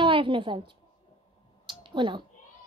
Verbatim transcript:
ማለት ነው። ፈንት ሆና